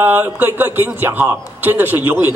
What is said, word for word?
呃，各位各位给你讲哈，真的是永远。